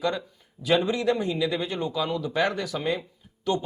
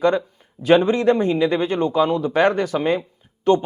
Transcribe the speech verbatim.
ਜਨਵਰੀ ਦੇ ਮਹੀਨੇ ਦੇ ਵਿੱਚ ਲੋਕਾਂ ਨੂੰ ਦੁਪਹਿਰ ਦੇ ਸਮੇਂ ਧੁੱਪ